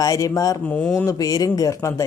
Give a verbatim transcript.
ഭാര്യമാർ മൂന്ന് പേരും ഗർഭം